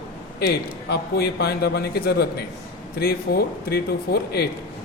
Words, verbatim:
Eight, आपको ये पाँच दबाने की ज़रूरत नहीं, three four three to four eight.